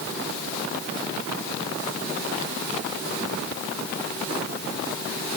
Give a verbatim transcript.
(no speech)